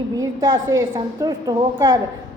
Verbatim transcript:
वीरता से संतुष्ट होकर